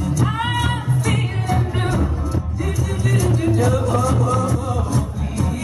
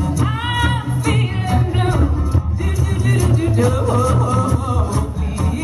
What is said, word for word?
I'm feeling blue. Do, do, do, do, do, do.